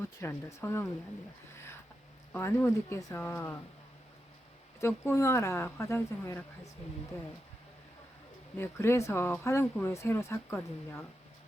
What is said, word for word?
호출한다. 소용이 아니라. 아주머니께서 좀 꾸며라, 화장 좀 해라 하시는데, 네, 그래서 화장품을 새로 샀거든요.